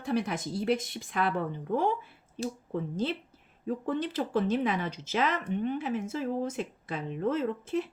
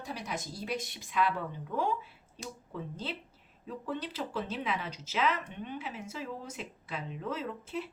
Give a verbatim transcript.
그렇다면 다시 이백십사 번으로 요 꽃잎, 요 꽃잎, 저 꽃잎 나눠주자. 음 하면서 요 색깔로 이렇게